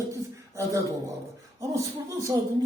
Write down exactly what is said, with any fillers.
adet olardı. Ama sıfırdan saydığımız